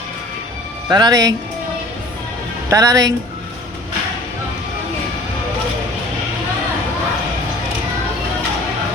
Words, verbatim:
Tararing. Tararing.